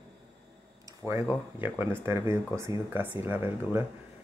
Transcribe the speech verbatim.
fuego. Ya cuando esté hervido y cocido casi la verdura,